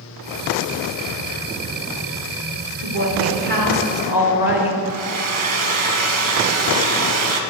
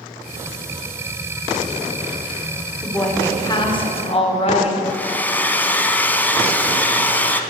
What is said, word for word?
Going past already.